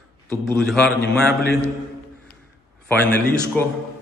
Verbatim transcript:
Тут будуть гарні меблі, файне ліжко.